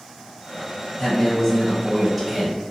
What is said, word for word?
That man was in a void of Ken.